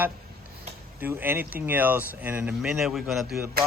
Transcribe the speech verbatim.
do anything else, and in a minute we're gonna do the